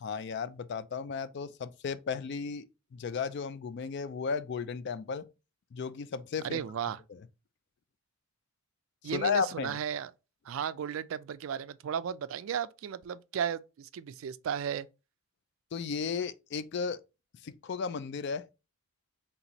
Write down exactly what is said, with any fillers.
हाँ यार बताता हूँ। मैं तो सबसे पहली जगह जो हम घूमेंगे वो है गोल्डन टेम्पल, जो कि सबसे अरे वाह। फेमस है। ये सुना है मैंने आपने? सुना है। हाँ, गोल्डन टेम्पल के बारे में थोड़ा बहुत बताएंगे आपकी, मतलब क्या इसकी विशेषता है? तो ये एक सिखों का मंदिर है।